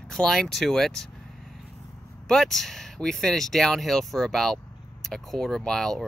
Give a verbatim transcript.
climb to it. But we finished downhill for about a quarter mile or